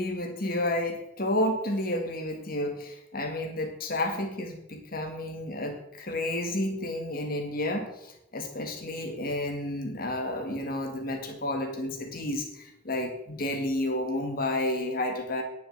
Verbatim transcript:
with you. I totally agree with you. I mean, the traffic is becoming a crazy thing in India, especially in uh, you know the metropolitan cities like Delhi or Mumbai, Hyderabad.